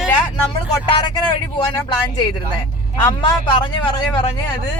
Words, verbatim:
നമ്മൾ കൊട്ടാരക്കര വഴി പോവാനാ പ്ലാൻ ചെയ്തിരുന്നത്. അമ്മ പറഞ്ഞു പറഞ്ഞു പറഞ്ഞ് അത്